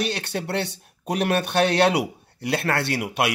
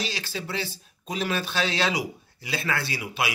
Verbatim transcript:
اكسبريس كل ما نتخيله اللي احنا عايزينه. طيب